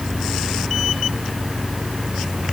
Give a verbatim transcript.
(no speech)